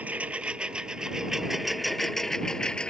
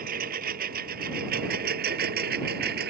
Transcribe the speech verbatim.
(no speech)